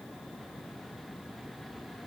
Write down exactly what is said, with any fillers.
(no speech)